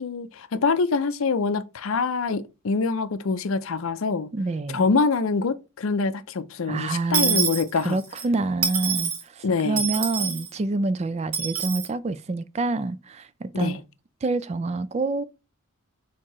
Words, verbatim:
이 파리가 사실 워낙 다 유명하고 도시가 작아서 네. 저만 아는 곳 그런 데가 딱히 없어요. 그 식당 아 이름 모를까. 그렇구나. 네. 그러면 지금은 저희가 아직 일정을 짜고 있으니까 일단 네. 호텔 정하고